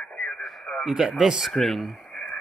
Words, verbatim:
You get this screen.